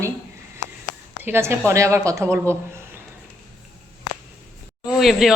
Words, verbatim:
ঠিক আছে, পরে আবার কথা বলবো। ও এভরিওয়ান